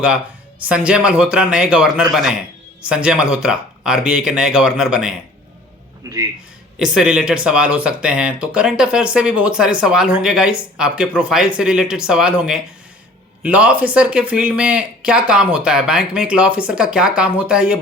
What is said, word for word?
संजय मल्होत्रा नए गवर्नर बने हैं, संजय मल्होत्रा आरबीआई के नए गवर्नर बने हैं जी, इससे रिलेटेड सवाल हो सकते हैं। तो करंट अफेयर से भी बहुत सारे सवाल होंगे गाइस, आपके प्रोफाइल से रिलेटेड सवाल होंगे। लॉ ऑफिसर के फील्ड में क्या काम होता है, बैंक में एक लॉ ऑफिसर का क्या काम होता है, ये